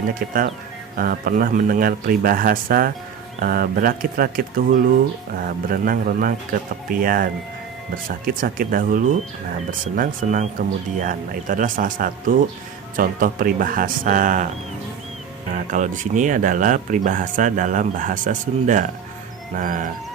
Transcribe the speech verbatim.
Kita uh, pernah mendengar peribahasa uh, berakit-rakit ke hulu, uh, berenang-renang ke tepian, bersakit-sakit dahulu, nah bersenang-senang kemudian. Nah, itu adalah salah satu contoh peribahasa. Nah, kalau di sini adalah peribahasa dalam bahasa Sunda. Nah,